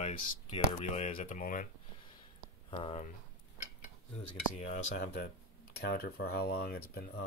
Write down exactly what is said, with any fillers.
the other relay is at the moment. Um, as you can see, I also have the counter for how long it's been up.